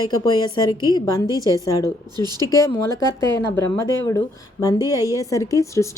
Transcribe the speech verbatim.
లేకపోయేసరికి బందీ చేశాడు. సృష్టికే మూలకర్త అయిన బ్రహ్మదేవుడు బందీ అయ్యేసరికి సృష్టి